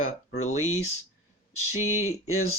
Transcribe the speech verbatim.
release, she is